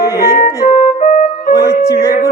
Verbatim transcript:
ওই চিড়েগুলো